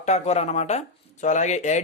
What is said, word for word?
పక్కా కూర అనమాట. సో అలాగే